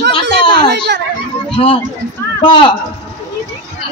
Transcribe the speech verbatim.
বাতাস। হ্যাঁ বাহ।